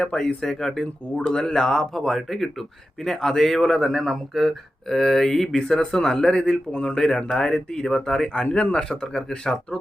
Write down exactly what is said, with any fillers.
പൈസയെക്കാട്ടിയും കൂടുതൽ ലാഭമായിട്ട് കിട്ടും. പിന്നെ അതേപോലെ തന്നെ നമുക്ക് ഈ ബിസിനസ് നല്ല രീതിയിൽ പോകുന്നുണ്ട്. രണ്ടായിരത്തി ഇരുപത്തി ആറ് അനിഴം നക്ഷത്രക്കാർക്ക് ശത്രു